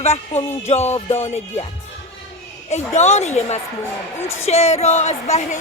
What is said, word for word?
وهمین جاودانگیت ای دانه مسموم، این شعر را از بهر